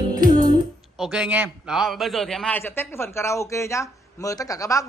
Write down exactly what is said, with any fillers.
Ok anh em, đó bây giờ thì em hai sẽ test cái phần karaoke nhá. Mời tất cả các bác